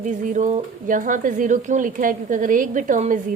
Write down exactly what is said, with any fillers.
भी ज़ीरो, यहाँ पे ज़ीरो क्यों लिखा है? क्योंकि अगर एक भी टर्म में